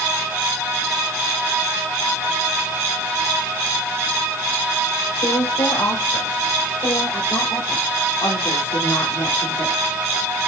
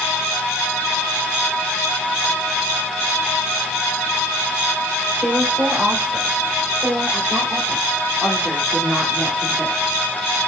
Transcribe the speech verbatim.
There were four Oscars, four at that epoch, Arthur did not yet exist.